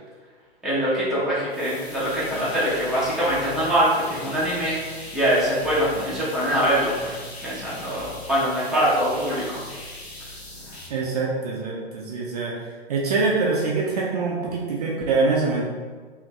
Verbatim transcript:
El loquito, pues, que es lo que está en la tele, que básicamente es normal porque es un anime y a veces pues los niños se ponen a verlo, pues, pensando cuando no es para todo público. Exacto, exacto, sí, o sea, es chévere, pero sí hay que tener como un poquitico de cuidado en eso, man.